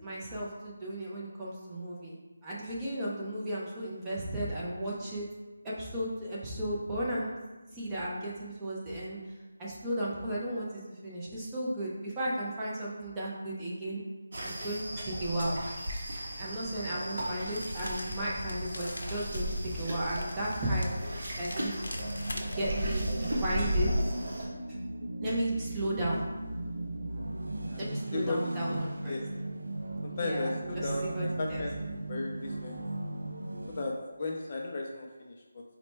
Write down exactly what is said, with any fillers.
myself to doing it when it comes to movie. At the beginning of the movie, I'm so invested. I watch it episode to episode. But when I see that I'm getting towards the end, I slow down because I don't want it to finish. It's so good. Before I can find something that good again, it's going to take a while. I'm not saying I won't find it. I might find it, but it's just going to take a while. And that kind that needs to get me to find it. Let me slow down. Let me slow down with that one first. Sometimes I Yeah, slow just see down, what I it start trying is. to prepare replacements so that when this, I know that it's not finished, but